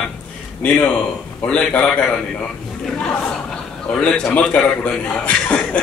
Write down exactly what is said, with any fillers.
ನೀನು ಒಳ್ಳೆ ಕಲಾಕಾರ, ನೀನು ಒಳ್ಳೆ ಚಮತ್ಕಾರ ಕೂಡ ನೀನು.